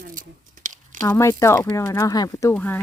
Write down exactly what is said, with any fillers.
เอาไม่ตอกพี่น้องเนาะให้ประตูหาย